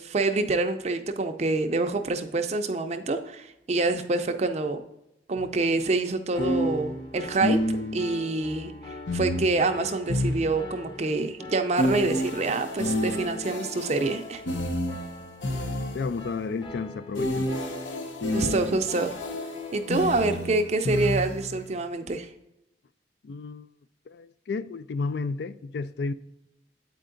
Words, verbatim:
fue literal un proyecto como que de bajo presupuesto en su momento y ya después fue cuando como que se hizo todo el hype y fue que Amazon decidió como que llamarla y decirle, ah, pues te financiamos tu serie. Le vamos a dar el chance, aprovechen. Justo, justo. ¿Y tú? A ver, ¿qué, qué serie has visto últimamente? Mm, es que últimamente yo estoy